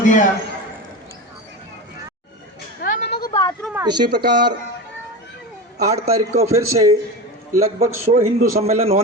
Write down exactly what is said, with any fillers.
इसी प्रकार आठ तारीख को फिर से लगभग सौ हिंदू सम्मेलन होने